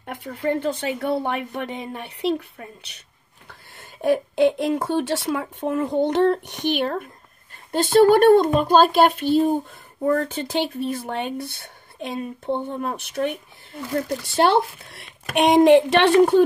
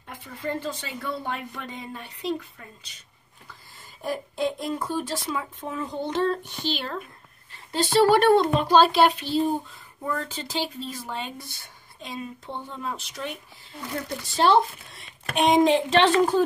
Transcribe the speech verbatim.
After French, I'll say go live, but in, I think, French. It, it includes a smartphone holder here. This is what it would look like if you were to take these legs and pull them out straight. Grip itself. And it does include